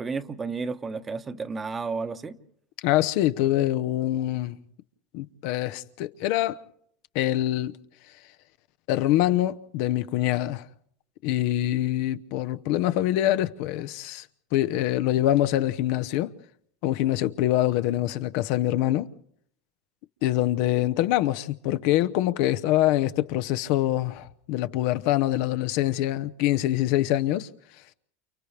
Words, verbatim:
pequeños compañeros con los que has alternado o algo así? Ah, sí, tuve un... Este, era el hermano de mi cuñada y por problemas familiares, pues fui- eh, lo llevamos a ir al gimnasio, a un gimnasio privado que tenemos en la casa de mi hermano, y donde entrenamos, porque él como que estaba en este proceso de la pubertad, ¿no? De la adolescencia, quince dieciséis años,